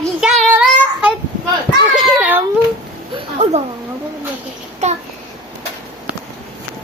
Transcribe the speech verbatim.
Ikan apa? Oh, gak apa-apa.